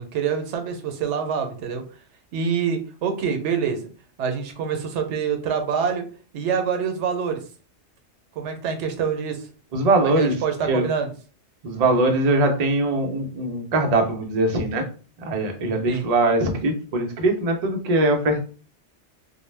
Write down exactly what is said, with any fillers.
Eu queria saber se você lavava, entendeu? E, ok, beleza. A gente conversou sobre o trabalho e agora e os valores? Como é que tá em questão disso? Os Como é que a gente pode valores, estar eu, combinando? os valores eu já tenho um, um cardápio, vamos dizer assim, né? Aí eu já deixo Sim. lá escrito, por escrito, né? Tudo que é ofertado